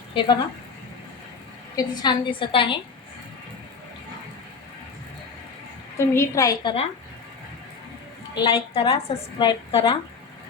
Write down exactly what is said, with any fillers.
हे बघा किती छान दिसत आहे. तुम्ही ट्राय करा, लाईक करा, सबस्क्राईब करा.